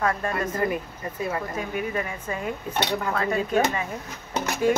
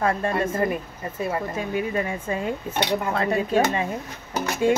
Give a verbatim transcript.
कांदा लसूण ह्याचे कोथिंबीर धण्याचं आहे हे सगळं भाजून घेतलेलं आहे. ते